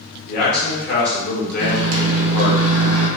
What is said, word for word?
The accident caused a little damage in the park.